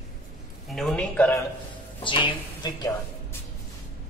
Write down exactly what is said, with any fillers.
न्यूनीकरण जीव विज्ञान।